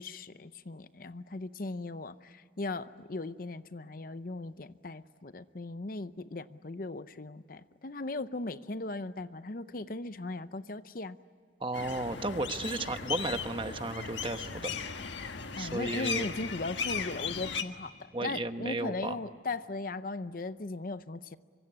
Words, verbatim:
史去年，然后他就建议我要有一点点蛀牙，要用一点大夫的，所以那一两个月我是用大夫，但他没有说每天都要用大夫，他说可以跟日常的牙膏交替啊。哦，但我其实日常我买的可能买的日常牙膏就是大夫的。所以你已经比较注意了，我觉得挺好的。我也没有吧。但可能用大夫的牙膏，你觉得自己没有什么其